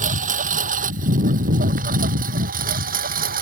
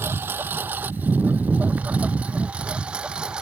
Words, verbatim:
(no speech)